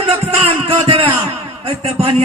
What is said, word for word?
नुकसान कर देवे।